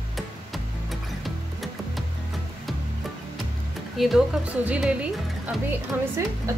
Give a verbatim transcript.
ये दो कप सूजी ले ली। अभी हम इसे